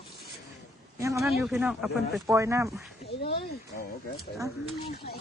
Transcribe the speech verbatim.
ยังอันนั้นอยู่พี่น้องเอาเพิ่นไปปล่อยน้ำ